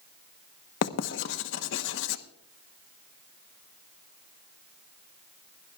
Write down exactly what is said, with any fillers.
(no speech)